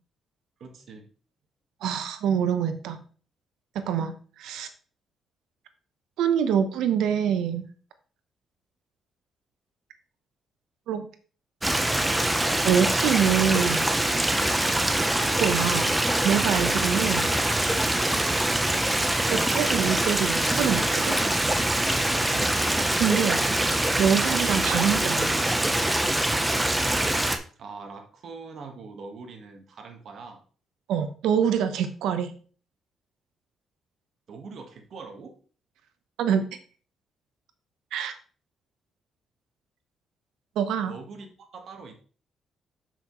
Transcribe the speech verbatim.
그렇지. 아, 너무 어려운 거 냈다. 잠깐만. 소니도 어플인데, 럭, 럭키는, 또, 내가 알기로는, 어떻게든 물색이 못하는 근데, 너구리랑 다른 거야. 아, 라쿤하고 너구리는 다른 과야? 어, 너구리가 객과래. 너구리가 객과라고? 하면 돼. 너가, 너구리 과가 따로 있...